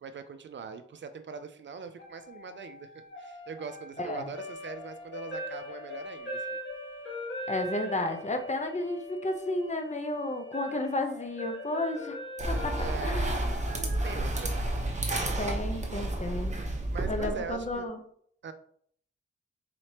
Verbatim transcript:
como é que vai continuar. E por ser a temporada final, né, eu fico mais animada ainda. Eu gosto quando assim, é. eu adoro essas séries, mas quando elas acabam é melhor ainda, assim. É verdade. É pena que a gente fica assim, né, meio com aquele vazio. Poxa. Tem, tem, tem. Mas, mas é, quando... acho que...